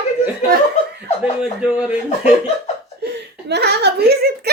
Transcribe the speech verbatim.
Dalawa joke rin. Nakakabisit ka.